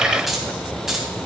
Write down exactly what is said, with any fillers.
(no speech)